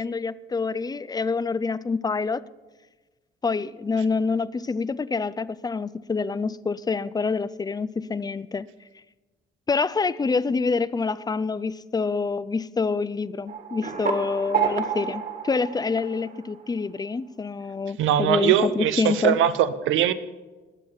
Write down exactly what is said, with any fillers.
gli attori e avevano ordinato un pilot. Poi non, non, non ho più seguito perché in realtà questa è la notizia dell'anno scorso e ancora della serie non si sa niente. Però sarei curiosa di vedere come la fanno visto, visto il libro, visto la serie. Tu hai letto, hai, hai letti tutti i libri? Sono No, no, io mi sono fermato a prima